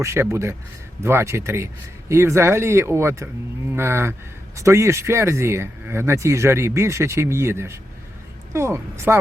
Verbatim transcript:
ще буде два чи три. І взагалі, от, стоїш в черзі на цій жарі більше, чим їдеш. Ну, слава